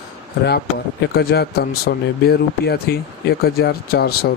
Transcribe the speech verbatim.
રાપર એક હજાર ત્રણસો ને બે રૂપિયાથી એક હજાર ચારસો